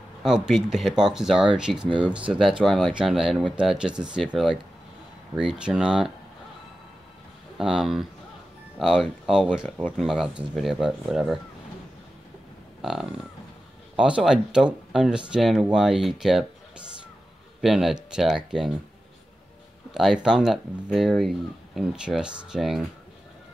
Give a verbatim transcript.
how big the hitboxes are of Sheik's moves, so that's why I'm like trying to hit him with that just to see if they're like reach or not. Um, I'll I'll look look them up after this video, but whatever. Um, also I don't understand why he kept spin attacking. I found that very interesting.